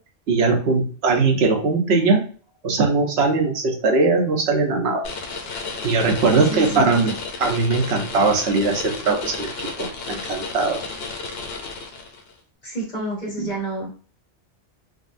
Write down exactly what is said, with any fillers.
y ya lo, alguien que lo junte ya, o sea, no salen a hacer tareas, no salen a nada. Y yo recuerdo que para mí, a mí me encantaba salir a hacer trabajos en equipo, me encantaba. Sí, como que eso ya no,